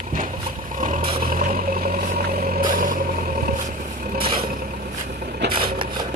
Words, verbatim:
(no speech)